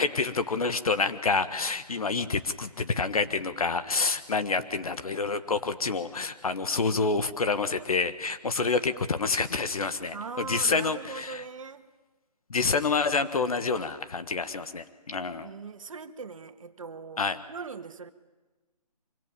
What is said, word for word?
えてると、この人なんか今いい手作ってて考えてるのか何やってんだとかいろいろこうこっちもあの想像を膨らませて、もうそれが結構楽しかったりしますね。実際の実際の麻雀と同じような感じがしますね。うん、えー、それってね、えっと、はい、しちにんでそれ